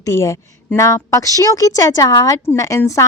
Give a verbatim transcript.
है। ना पक्षियों की चहचहाहट, न इंसान